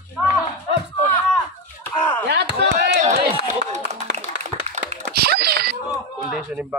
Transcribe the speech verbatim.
Condition in back.